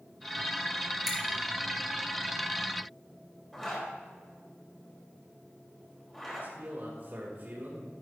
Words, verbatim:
Feel up, third, feel.